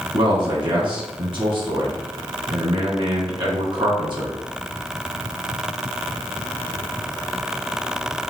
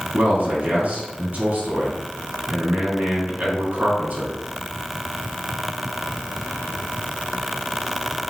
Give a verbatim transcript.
Wells, I guess, and Tolstoy, and a man named Edward Carpenter.